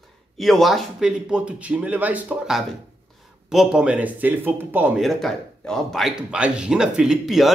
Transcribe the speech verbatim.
E eu acho que pra ele ir pro outro time, ele vai estourar, velho. Pô, palmeirense, se ele for pro Palmeiras, cara, é uma baita. Imagina, Felipe Ano.